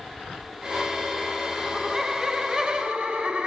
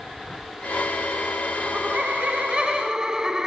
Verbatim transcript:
(no speech)